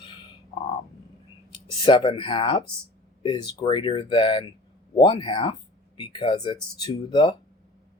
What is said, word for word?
Um, seven halves is greater than one half because it's to the